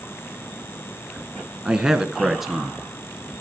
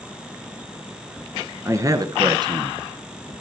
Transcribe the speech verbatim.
I have a cretin.